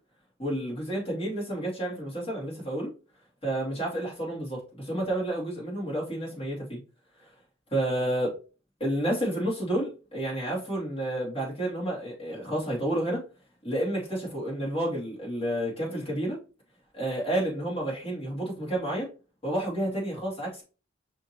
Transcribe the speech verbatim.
والجزئين التانيين لسه ما جاتش يعني في المسلسل، انا لسه في اوله، فمش عارف ايه اللي حصل لهم بالظبط، بس هم تقريبا لقوا جزء منهم ولقوا فيه ناس ميته فيه. ف الناس اللي في النص دول يعني عرفوا ان بعد كده ان هم خلاص هيطولوا هنا، لان اكتشفوا ان الراجل اللي كان في الكابينه آه، قال ان هم رايحين يهبطوا في مكان معين، وراحوا جهه تانيه خالص عكس